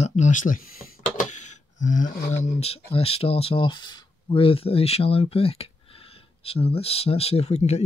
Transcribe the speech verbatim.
that nicely. Uh, and I start off with a shallow pick. So let's uh, see if we can get